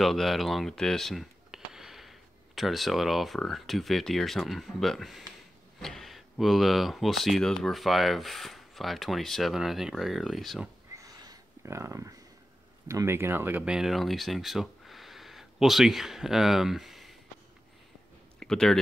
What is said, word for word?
sell that along with this and try to sell it all for two fifty or something. But we'll uh, we'll see. Those were five five twenty-seven, I think, regularly. So um, I'm making out like a bandit on these things. So we'll see. Um, but there it is.